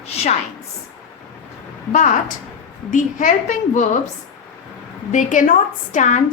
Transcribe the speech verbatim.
shines. But the helping verbs, they cannot stand